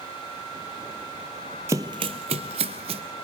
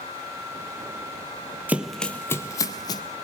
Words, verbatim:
(no speech)